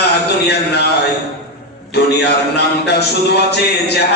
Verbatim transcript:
দুনিয়ার নাই, দুনিয়ার নামটা শুধু আছে